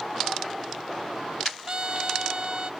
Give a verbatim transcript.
(no speech)